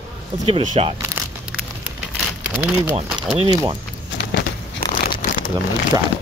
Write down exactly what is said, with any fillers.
Let's give it a shot. Only need one. Only need one. Because I'm going to try it.